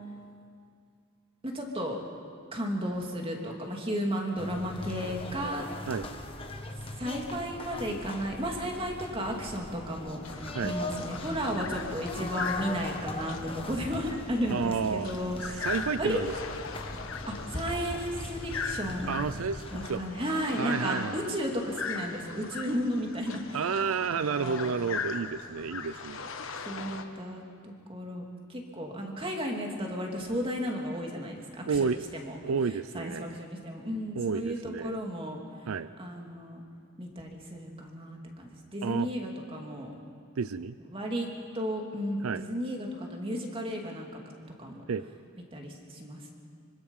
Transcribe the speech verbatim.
まあ、ちょっと感動するとか、まあ、ヒューマンドラマ系か、はい、サイファイまでいかない、まあサイファイとかアクションとかもありますね、はい、ホラーはちょっと一番見ないかなってとこではあるんですけど。サイファイって何ですか？サイエンスフィクション。あ、サイエンスフィクション。はい、なんか宇宙とか好きなんです。宇宙ものみたいな。ああ、なるほどなるほど、いいですね、いいですね。そういったところ、結構あの海外のやつだと割と壮大なのが多いじゃないですか。アクションにしても、多いですね。サイエンスフィクションにしても、うん、そういうところも、はい、あの見たりするかなって感じです。ディズニー映画とかもディズニー割と、うん、はい、ディズニー映画とかとミュージカル映画なんかとかも見たりします。